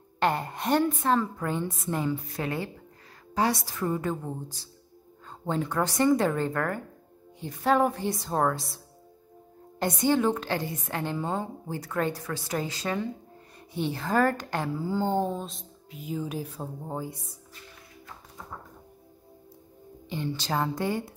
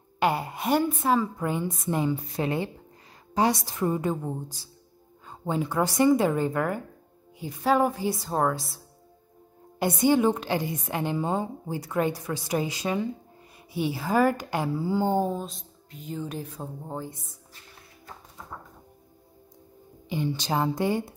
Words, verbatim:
A handsome prince named Philip passed through the woods. When crossing the river, he fell off his horse. As he looked at his animal with great frustration, he heard a most beautiful voice. Enchanted